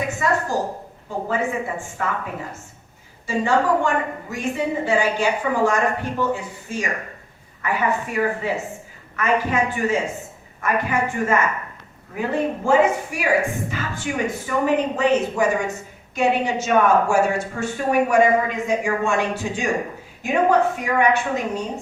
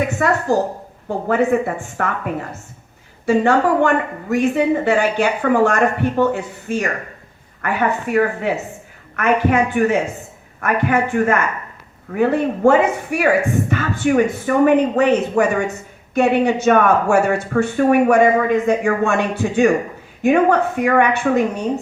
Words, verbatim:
successful, but what is it that's stopping us? The number one reason that I get from a lot of people is fear. I have fear of this. I can't do this. I can't do that. Really? What is fear? It stops you in so many ways, whether it's getting a job, whether it's pursuing whatever it is that you're wanting to do. You know what fear actually means?